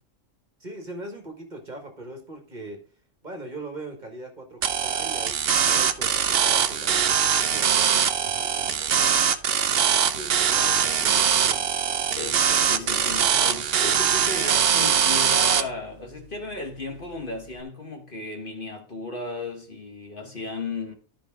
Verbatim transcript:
Sí, se me hace un poquito chafa, pero es porque, bueno, yo lo veo en calidad cuatro K y ahí sí me doy cuenta que la, que la resolución de la imagen es mucho mejor que en la versión normal. Este, el, ese tipo de imágenes sí era, o sea, es que era el tiempo donde hacían como que miniaturas y hacían